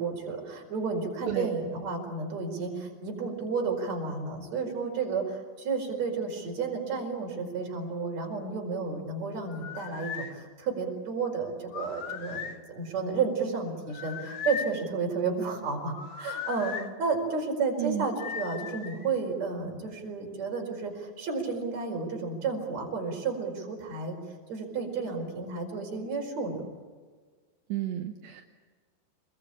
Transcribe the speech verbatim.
过去了。如果你去看电对。影的话，可能都已经一部多都看完了。所以说这个确实对这个时间的占用是非常多，然后又没有能够让你带来一种特别多的这个这个怎么说呢，认知上的提升，这确实特别特别不好啊。嗯，那就是在接下嗯。去啊，就是你会呃，就是觉得就是是不是应该由这种政府啊，或者社会出台，就是对这样的平台做一些约束呢？嗯。